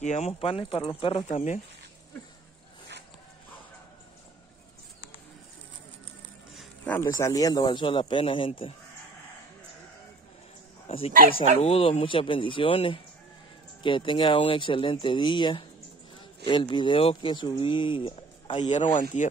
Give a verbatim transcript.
Llevamos panes para los perros también. Hombre, saliendo al sol apenas, gente. Así que saludos, muchas bendiciones. Que tenga un excelente día. El video que subí ayer o antier